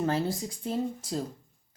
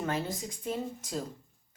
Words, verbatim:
minus sixteen, two.